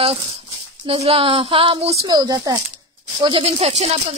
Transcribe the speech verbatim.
नज़ला हाँ मुंह में हो जाता है, और जब इन्फेक्शन आपका